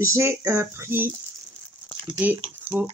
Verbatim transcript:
J'ai euh, pris des photos.